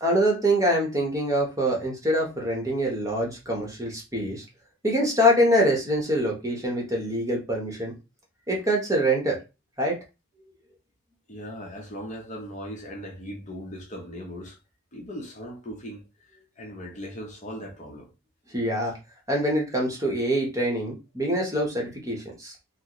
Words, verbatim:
Another thing I am thinking of, uh, instead of renting a large commercial space, we can start in a residential location with a legal permission. It cuts the rental, right? Yeah, as long as the noise and the heat don't disturb neighbors, people soundproofing and ventilation solve that problem. Yeah, and when it comes to A I training, beginners love certifications.